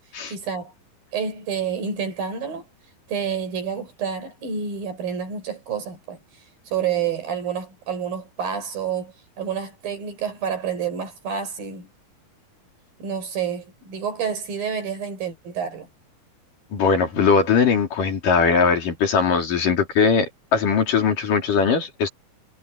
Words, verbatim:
Quizás este, intentándolo te llegue a gustar y aprendas muchas cosas, pues, sobre algunas, algunos pasos, algunas técnicas para aprender más fácil. No sé, digo que sí deberías de intentarlo. Bueno, pues lo voy a tener en cuenta. A ver, a ver si empezamos. Yo siento que hace muchos, muchos, muchos años